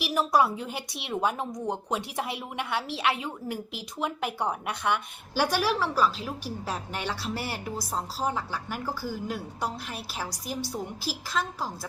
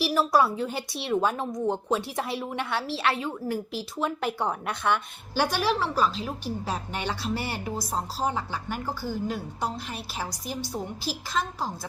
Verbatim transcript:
กินนมกล่อง ยู เอช ที หรือว่านมวัวควรที่จะให้ลูกนะคะมีอายุหนึ่งปีท้วนไปก่อนนะคะและจะเลือกนมกล่องให้ลูกกินแบบไหนล่ะคะแม่ดูสองข้อหลักๆนั่นก็คือหนึ่งต้องให้แคลเซียมสูงพริกข้างกล่องจะ